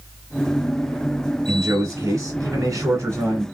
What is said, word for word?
In Joe's case, even a shorter time.